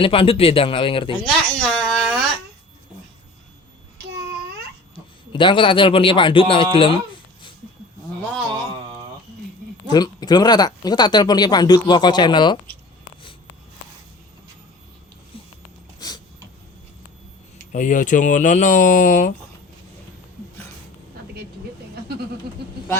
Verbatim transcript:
Ini pandut bedang, aku ngerti. Enggak, enggak. Ndang kok tak telepon ki pandut nek gelem. Gelem gelem ora tak? Engko tak telepon ki pandut Woko Channel. Ayo aja ngono no. Nanti kayak duit ya.